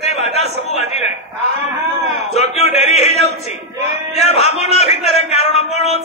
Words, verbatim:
बाजा सब बाजिले यज्ञ डेरी हो जाउछि ये भावना भितर कारण कोन